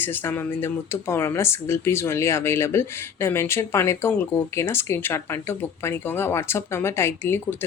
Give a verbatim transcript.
தான் மேம். இந்த முத்து பவளம்லாம் single piece only available. நான் மென்ஷன் பண்ணியிருக்கேன். உங்களுக்கு ஓகேனா ஸ்க்ரீன்ஷாட் பண்ணிட்டு புக் பண்ணிக்கோங்க. வாட்ஸ்அப் நம்பர் டைட்டிலையும் கொடுத்து